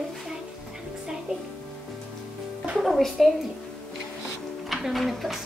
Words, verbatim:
I'm excited. I'm excited. I'll put a wrist in. I'm gonna put